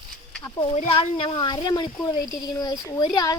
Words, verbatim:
അപ്പോൾ ഒരാൾ ഞങ്ങൾ അരമണിക്കൂർ വെയിറ്റ് ചെയ്തിരിക്കുന്നു. ഒരാൾ